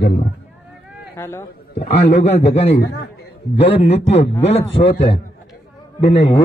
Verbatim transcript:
Hello आ लोग गलत नीति गलत सोच है।